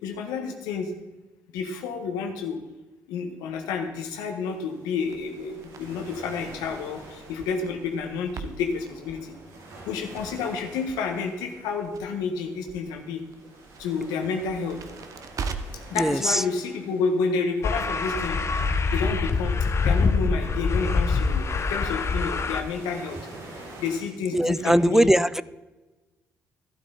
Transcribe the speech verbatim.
We should consider these things before we want to in, understand, decide not to be a, a, not to father a child, or if we get somebody pregnant, not to take responsibility. We should consider, we should take fire and then take how damaging these things can be to their mental health. That is why Yes. you see people when, when they recover from this thing, they don't become, they are not human again when it comes to in terms of you know, their mental health. They see things Yes. And the way they differently. address